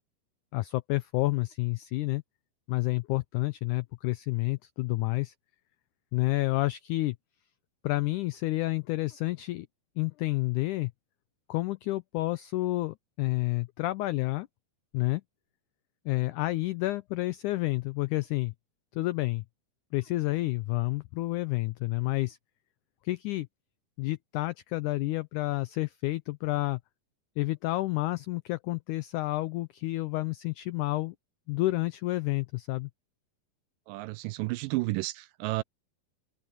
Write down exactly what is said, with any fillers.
a sua performance em si, né, mas é importante, né, para o crescimento e tudo mais, né. Eu acho que, para mim, seria interessante entender como que eu posso, eh, trabalhar, né, eh, a ida para esse evento, porque, assim, tudo bem, precisa ir? Vamos para o evento, né, mas o que que de tática daria para ser feito para evitar ao máximo que aconteça algo que eu vá me sentir mal durante o evento, sabe? Claro, sem sombra de dúvidas.